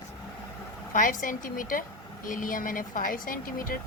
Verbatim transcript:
five centimetre, ये लिया मैंने फाइव सेंटीमीटर